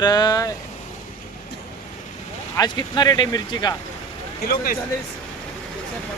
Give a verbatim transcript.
तर आज कितना रेट है मिर्ची का किलो? कैसे?